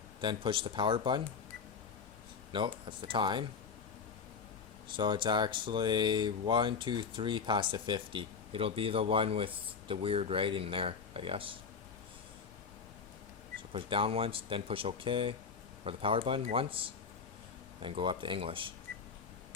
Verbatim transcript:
then push the power button. Nope, that's the time. So it's actually one, two, three past the fifty. It'll be the one with the weird writing there, I guess. So push down once, then push OK, or the power button once, then go up to English.